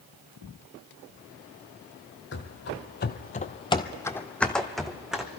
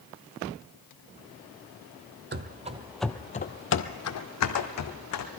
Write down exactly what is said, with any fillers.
(no speech)